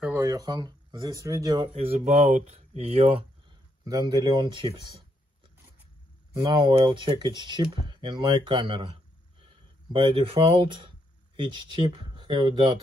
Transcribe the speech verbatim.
Hello Johan, this video is about your Dandelion chips. Now I'll check each chip in my camera. By default, each chip have data